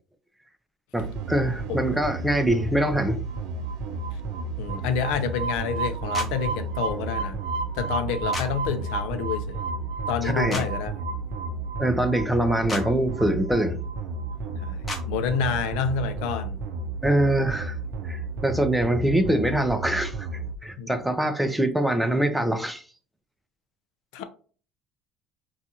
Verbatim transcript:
แบบเออมันก็ง่ายดีไม่ต้องหันอืมอันเนี้ยอาจจะเป็นงานในเด็กของเราแต่เด็กยันโตก็ได้นะแต่ตอนเด็กเราแค่ต้องตื่นเช้ามาดูเฉยตอนนี้ดูอะไรก็ได้เออตอนเด็กทรมานหน่อยต้องฝืนตื่นโมเดิร์นไนน์เนาะสมัยก่อนเออแต่ส่วนใหญ่บางทีพี่ตื่นไม่ทันหรอกจากสภาพใช้ชีวิตประมาณนั้นไม่ทันหรอก